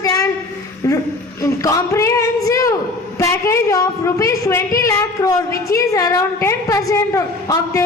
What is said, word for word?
and comprehensive package of rupees twenty lakh crore, which is around ten percent of the